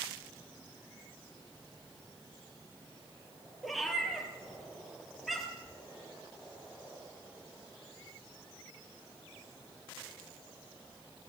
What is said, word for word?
(no speech)